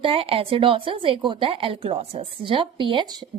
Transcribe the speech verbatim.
है एसिडोसिस, एक होता है एल्कलोसिस। जब पीएच